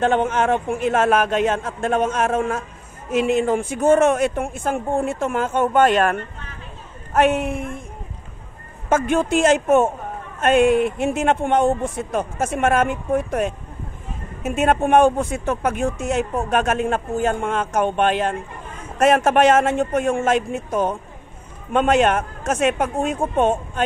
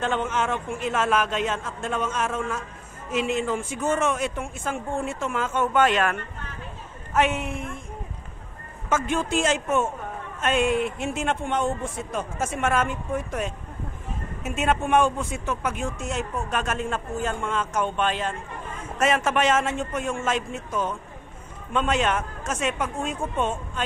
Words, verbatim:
Dalawang araw kong ilalaga yan at dalawang araw na iniinom. Siguro itong isang buo nito mga kaubayan ay pag U T I po ay hindi na po maubos ito. Kasi marami po ito eh. Hindi na po maubos ito. Pag U T I po gagaling na po yan mga kaubayan. Kaya tabayanan nyo po yung live nito mamaya. Kasi pag uwi ko po ay